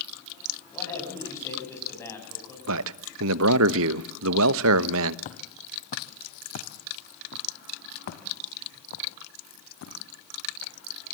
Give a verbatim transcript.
What have you to say to this demand? But, in the broader view, the welfare of man...